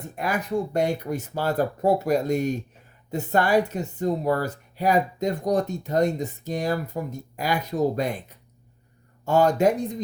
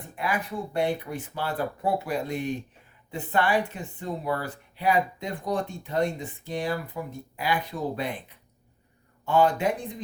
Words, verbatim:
the actual bank responds appropriately, the side consumers have difficulty telling the scam from the actual bank. Uh, that needs to be